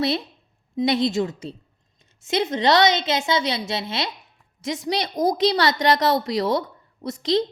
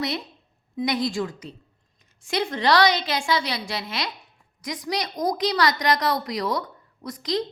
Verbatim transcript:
में नहीं जुड़ती। सिर्फ र एक ऐसा व्यंजन है जिसमें ऊ की मात्रा का उपयोग उसकी